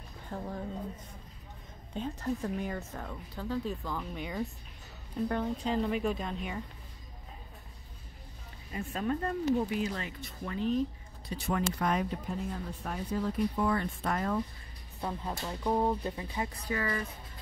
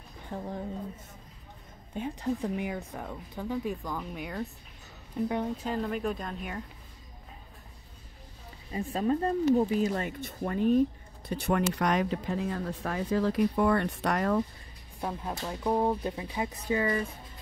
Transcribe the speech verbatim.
pillows. They have tons of mirrors though. Tons of these long mirrors in Burlington. Let me go down here. And some of them will be like twenty to twenty-five depending on the size you're looking for and style. Some have like gold, different textures.